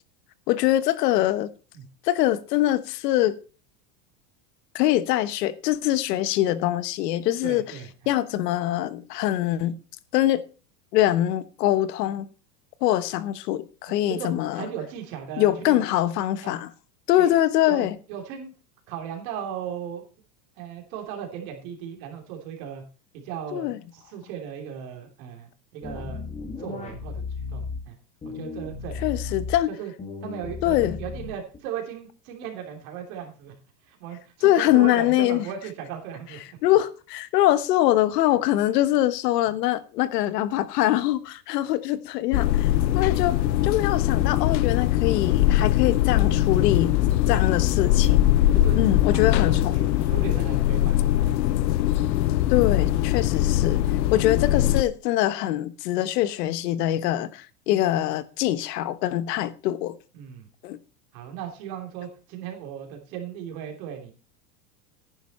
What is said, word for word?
我觉得这个这个真的是可以在学，这是学习的东西耶就是对对要怎么很跟人沟通或相处，可以怎这种很么有技巧的有更去好的方法。对对去有对，有去考量到呃周遭的点点滴滴，然后做出一个比较对，适确的一个呃一个作为或者举动。哎，我觉得这这两确个实这样，就是他们有有对有一定的社会经经验的人才会这样子，我们初对生很难呢。痿的人根本不会去想到这样子。如果如果是我的话，我可能就是收了那那个两百块，然后然后就这样，因为就就没有想到哦，原来可以还可以这样处理这样的事情。就是嗯，我觉得很聪明。处理的很委婉。对，确实是，我觉得这个是真的很值得去学习的一个一个技巧跟态度。嗯，好，那希望说今天我的建议会对你